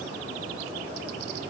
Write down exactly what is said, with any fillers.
(no speech)